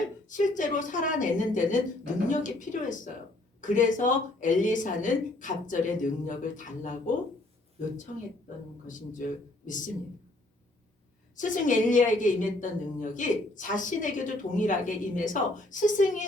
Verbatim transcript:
실제로 살아내는 데는 능력이 필요했어요. 그래서 엘리사는 갑절의 능력을 달라고 요청했던 것인 줄 믿습니다. 스승 엘리야에게 임했던 능력이 자신에게도 동일하게 임해서 스승이